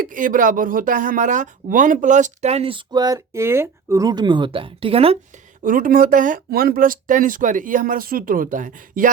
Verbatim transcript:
ए बराबर होता है हमारा वन प्लस टेन स्क्वायर ए रूट में होता है, ठीक है ना, रूट में होता है वन प्लस टेन स्क्वायर, ये हमारा सूत्र होता है। या